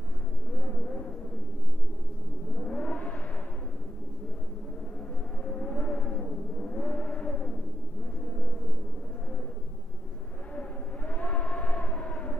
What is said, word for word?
(no speech)